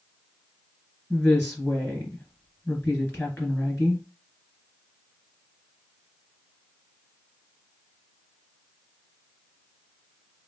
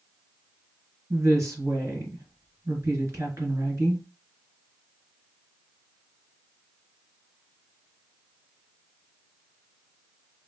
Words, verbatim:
"This way," repeated Captain Wragge.